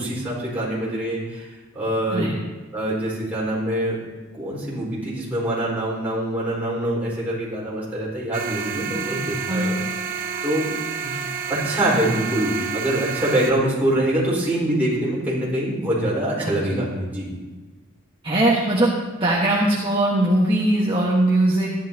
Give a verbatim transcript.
उसी हिसाब से गाने बज रहे हैं। अ अ, जैसे क्या नाम है, कौन-सी मूवी थी जिसमें वाना नाउ नाउ वाना नाउ नाउ ऐसे करके गाना बजता रहता है, याद नहीं मुझे, मैंने नहीं देखा है। तो अच्छा है बिल्कुल, अगर अच्छा बैकग्राउंड स्कोर रहेगा तो सीन भी देखने में कहीं न कहीं बहुत ज़्यादा अच्छा लगेगा। जी। है मतलब बैकग्राउंड स्कोर, मूवीज़ और म्यूज़िक